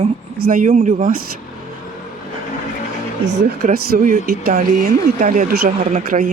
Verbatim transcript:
Знайомлю вас з красою Італії. Ну, Італія дуже гарна країна.